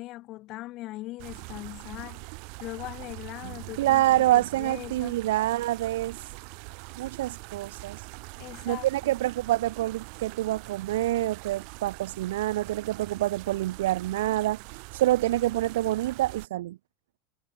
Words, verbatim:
acotarme ahí, descansar, luego arreglarme. Claro, hacen actividades, muchas cosas. Exacto. No tienes que preocuparte por qué tú vas a comer o qué vas a cocinar, no tienes que preocuparte por limpiar nada, solo tienes que ponerte bonita y salir.